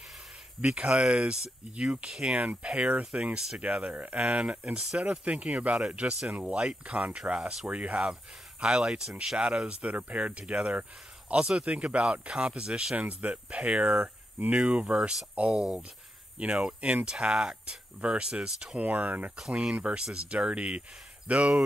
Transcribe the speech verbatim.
because you can pair things together. And instead of thinking about it just in light contrast, where you have highlights and shadows that are paired together, also think about compositions that pair new versus old, you know, intact versus torn, clean versus dirty. Those